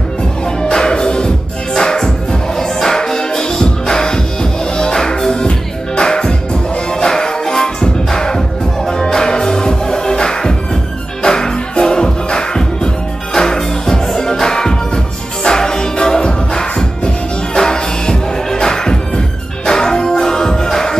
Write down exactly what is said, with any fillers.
(no speech)